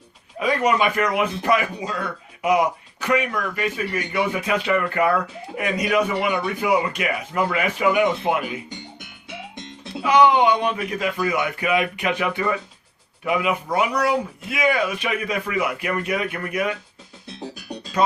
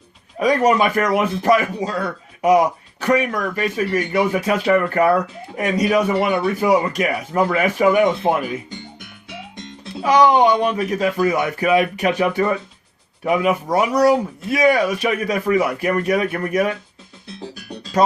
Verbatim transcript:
I think one of my favorite ones is probably where uh, Kramer basically goes to test drive a car, and he doesn't want to refill it with gas. Remember that stuff? That was funny. Oh, I wanted to get that free life. Can I catch up to it? Do I have enough run room? Yeah, let's try to get that free life. Can we get it? Can we get it?